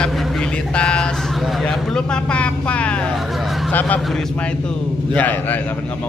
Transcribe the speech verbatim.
mobilitas, ya, ya belum apa-apa, ya, ya. Sama Bu Risma itu, ya, ya, ya ngomong.